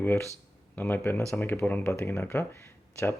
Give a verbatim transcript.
viewers, நம்ம இப்போ என்ன சமைக்க போகிறோம்னு பார்த்தீங்கன்னாக்கா சாப்